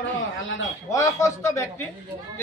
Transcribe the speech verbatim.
বয়সস্থ ব্যক্তি